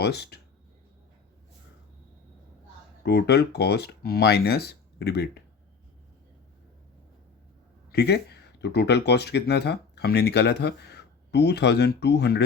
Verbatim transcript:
Cost total cost minus rebate. ठीक है, तो टोटल कॉस्ट कितना था हमने निकाला था टू थाउजेंड टू हंड्रेड